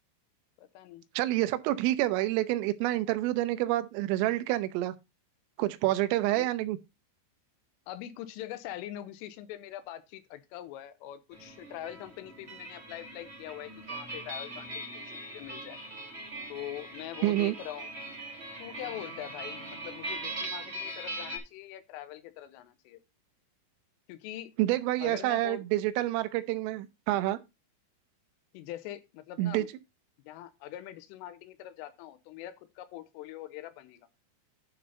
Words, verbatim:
पता नहीं। चल ये सब तो ठीक है भाई, लेकिन इतना इंटरव्यू देने के बाद रिजल्ट क्या निकला? कुछ पॉजिटिव है या नहीं? अभी कुछ जगह सैलरी नेगोशिएशन पे मेरा बातचीत अटका हुआ है, और कुछ ट्रैवल कंपनी पे भी मैंने अप्लाई अप्लाई किया हुआ है कि जहाँ पे ट्रैवल कंट्रीब्यूशन पे मिल जाए, तो मैं वो हम्म। देख रहा हूँ। तू क्या बोलता है भाई, मतलब मुझे डिजिटल मार्केटिंग की तरफ जाना चाहिए या ट्रैवल की तरफ जाना चाहिए? क्योंकि देख भाई, अगर ऐसा मैं है बोल डिजिटल मार्केटिंग में। हाँ हाँ। कि जैसे मतलब ना, डिज यहाँ अगर मैं डिजिटल मार्केटिंग की तरफ जाता हूँ तो मेरा खुद का पोर्टफोलियो वगैरह बनेगा।